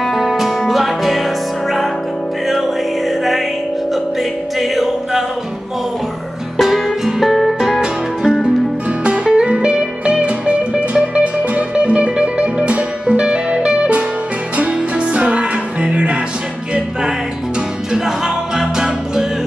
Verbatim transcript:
Well, I guess rockabilly, it ain't a big deal no more. So I figured I should get back to the home of the blues.